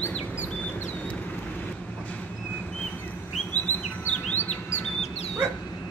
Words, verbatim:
(no speech)